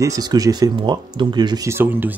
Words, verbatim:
C'est ce que j'ai fait moi, donc je suis sur Windows